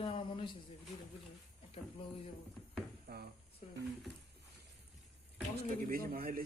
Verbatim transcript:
আমার মনে হচ্ছে যে ভিডিওটা বুঝে একটা ব্লগ হয়ে যাবো। হ্যাঁ, বেশি মাহাইলে